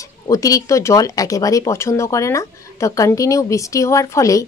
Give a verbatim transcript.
অতিরিক্ত জল একেবারেই পছন্দ করে না। তো কন্টিনিউ বৃষ্টি হওয়ার ফলেই